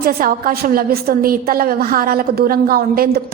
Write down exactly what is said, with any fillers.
చేసే అవకాశం లభిస్తుంది. ఇతరుల వ్యవహారాలకు దూరంగా ఉండేందుకు